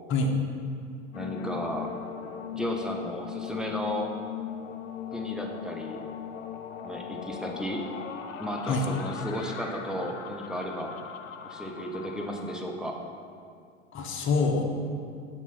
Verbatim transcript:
はい。何か、ジョーさんのおすすめの国だったり、ね、行き先、またはい。その過ごし方と何かあれば教えていただけますでしょうか？あ、そう。